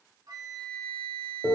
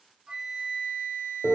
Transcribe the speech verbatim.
(no speech)